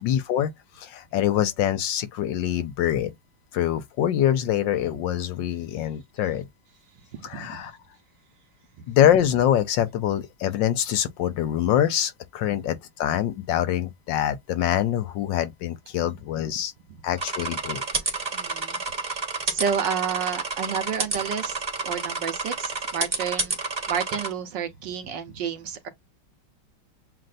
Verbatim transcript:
before, and it was then secretly buried. Through four years later, it was reinterred. There is no acceptable evidence to support the rumors current at the time, doubting that the man who had been killed was actually Blue. Mm. So uh, I have here on the list for number six, Martin Martin Luther King and James